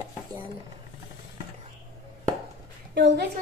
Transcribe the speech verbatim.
Yan. Yung guys,